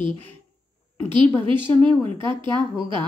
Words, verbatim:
कि भविष्य में उनका क्या होगा